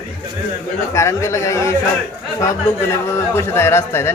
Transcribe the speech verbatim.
Current গেলে সব সব লোকজন বসে থাকে রাস্তায়।